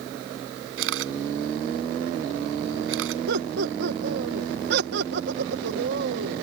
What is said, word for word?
(no speech)